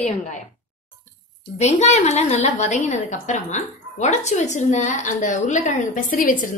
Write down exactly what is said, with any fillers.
வெங்காயம் வெங்காயம் எல்லாம் நல்லா வதங்கினதுக்கு அப்புறமா உடைச்சு வச்சிருந்த அந்த உருளைக்கிழங்கு பெசரி வச்சிருந்த